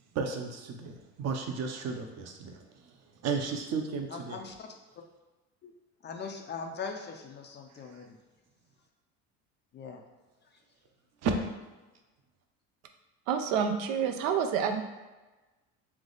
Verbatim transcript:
persons today, but she just showed up yesterday, and she still came I'm, today. I'm sure. I know. She, I'm very sure she knows something already. Yeah. Also, I'm curious, how was the ad-